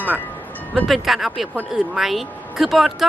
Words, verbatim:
อ่ะมันเป็นการเอาเปรียบคนอื่นไหมคือปอก็